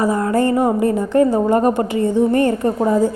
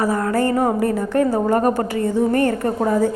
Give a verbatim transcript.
அதை அடையணும் அப்படின்னாக்கா இந்த உலகப்பற்று எதுவுமே இருக்கக்கூடாது.